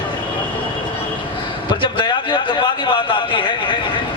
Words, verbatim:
पर जब दया की और कृपा की बात आती है